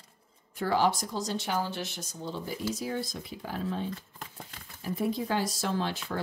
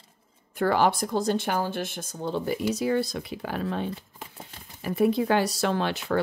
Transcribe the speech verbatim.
through obstacles and challenges just a little bit easier, so keep that in mind. And thank you guys so much for